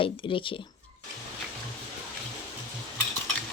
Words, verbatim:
রেখে